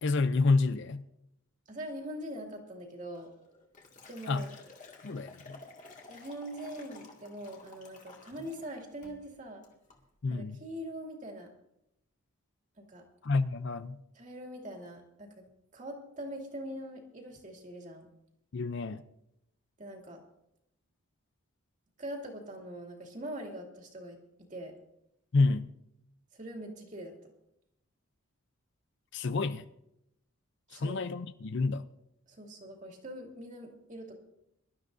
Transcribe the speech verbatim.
え、それ日本人で？あ、それは日本人じゃなかったんだけど、でもあ、そうだよね。日本人でもあのなんかたまにさ、人によってさ、なんかうん。黄色みたいな、なんかはいはいは茶色みたいな、なんか変わった目瞳の色してる人いるじゃん。い。いるね。で、なんか一回会ったことあるの、なんかひまわりがあった人がいて、うん。それめっちゃ綺麗だった。すごいね。そんなそう、色の人いるんだ。そうそう、だから瞳の色と